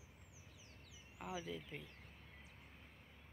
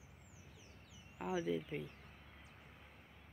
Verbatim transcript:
I'll do it.